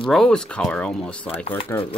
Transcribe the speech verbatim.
rose color almost like, or like a